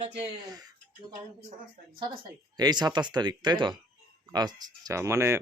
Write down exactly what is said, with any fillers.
এই সাতাশ তারিখ, তাই তো? আচ্ছা, মানে